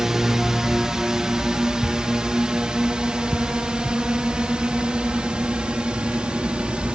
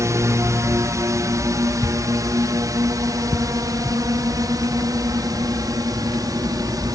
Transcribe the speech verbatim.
(no speech)